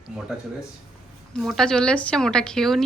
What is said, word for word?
মোটা চলে এসছে মোটা চলে এসছে মোটা খেয়েও